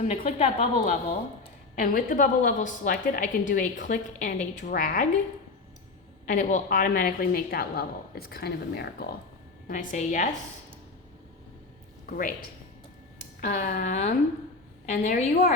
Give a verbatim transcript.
I'm gonna click that bubble level, and with the bubble level selected, I can do a click and a drag, and it will automatically make that level. It's kind of a miracle. And I say yes, great. Um, and there you are.